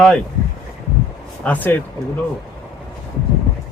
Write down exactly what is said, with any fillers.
আছে এগুলো